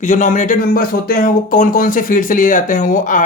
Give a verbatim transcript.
जो nominated members होते हैं वो कौन कौन से फील्ड से लिए जाते हैं वो